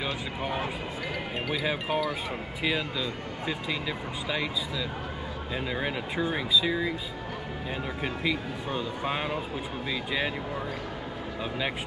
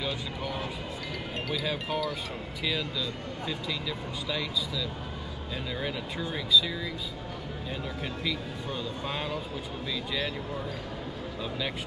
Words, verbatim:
Judge the cars, and we have cars from ten to fifteen different states that, and they're in a touring series, and they're competing for the finals, which would be January of next